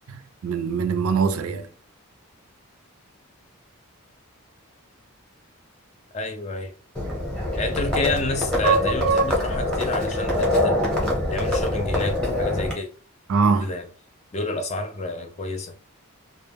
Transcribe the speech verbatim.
من من المناظر يعني. ايوه ايوه. يعني تركيا الناس تقريبا بتحب تروحها كتير علشان ت- يعملوا شوبينج هناك وحاجات زي كده. اه. كده يعني. بيقولوا الاسعار كويسه.